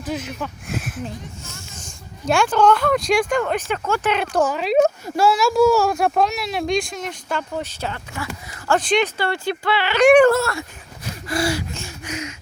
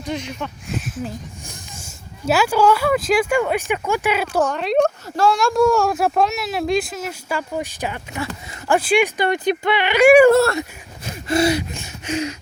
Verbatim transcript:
Дуже файний. Я трохи очистив ось таку територію, але вона була заповнена більше, ніж та площадка. Очистив ці перила.